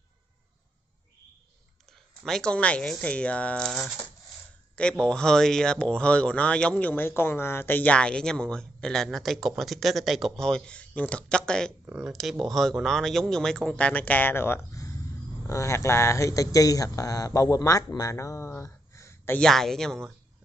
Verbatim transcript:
Mấy con này ấy thì uh, cái bộ hơi bộ hơi của nó giống như mấy con uh, tay dài ấy nha mọi người. Đây là nó tay cục, nó thiết kế cái tay cục thôi, nhưng thực chất ấy, cái bộ hơi của nó nó giống như mấy con Tanaka rồi á, uh, hoặc là Hitachi hoặc là Powermat mà nó tay dài ấy nha mọi người.